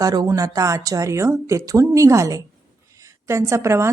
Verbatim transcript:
का रघुनाथाचार्य तेथून निघाले. त्यांचा प्रवास